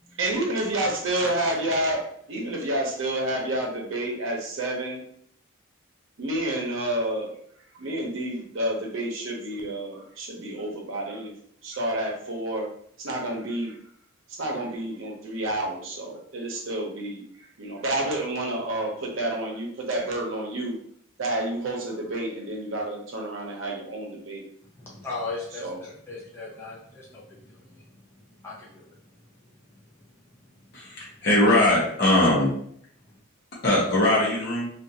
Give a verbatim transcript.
And even if y'all still have y'all, even if y'all still have y'all debate at seven, me and uh, me and D the debate should be uh should be over by then. You start at four. It's not gonna be it's not gonna be in three hours, so it'll still be, you know. But I wouldn't want to uh put that on you, put that burden on you that you host a debate and then you gotta turn around and have your own debate. Oh, it's so that's, it's that not it's no big deal to me. I can do it. Hey Rod, um, uh, Rod, are you in the room?